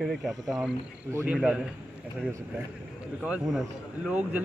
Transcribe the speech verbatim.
क्या पता हम मिला दें, ऐसा भी हो सकता है बिकॉज लोग